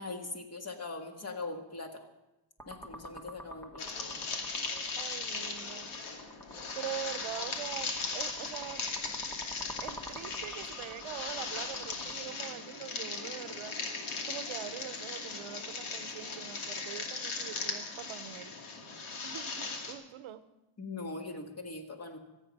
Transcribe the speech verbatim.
Ay, sí, que se acabó, se acabó mi plata. Lastimosamente se acabó mi plata. Ay, no. Pero de verdad, o sea, es, o sea, es triste que se te haya acabado la plata, pero es que llega un momento en donde uno de verdad como que abre los ojos, donde uno toma conciencia, me acuerdo yo también que yo quería Papá Noel. Tú, tú no. No, yo nunca quería ir Papá Noel.